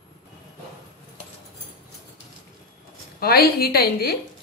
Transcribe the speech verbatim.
oil heat అయింది,